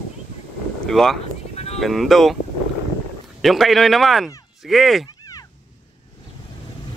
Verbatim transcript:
Diba? Ganda oh. Yung kay Noy naman. Sige.